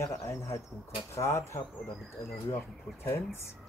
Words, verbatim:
Einheit im Quadrat habe oder mit einer höheren Potenz.